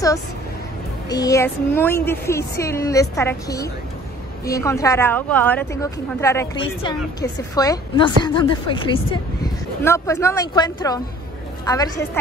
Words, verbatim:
y es muy difícil estar aquí y encontrar algo. Ahora tengo que encontrar a Cristian, que se fue. No sé dónde fue Cristian. No, pues no lo encuentro. A ver si está